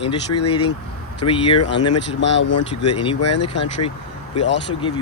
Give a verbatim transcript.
industry-leading three-year unlimited mile warranty good anywhere in the country. We also give you